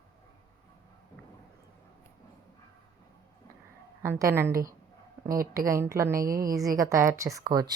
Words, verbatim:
అంతేనండి, నీట్గా ఇంట్లో నెయ్యి ఈజీగా తయారు చేసుకోవచ్చు.